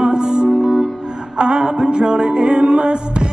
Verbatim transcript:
I've been drowning in my